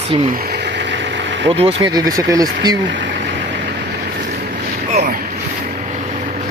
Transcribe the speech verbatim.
Від восьми до десяти листків.